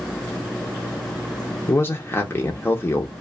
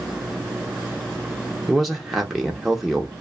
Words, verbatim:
He was a happy and healthy old